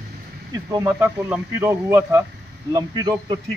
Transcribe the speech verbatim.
इस गौ माता को लंपी रोग हुआ था। लंपी रोग तो ठीक